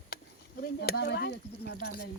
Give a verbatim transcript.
Aba ba di ti ma ba la yi.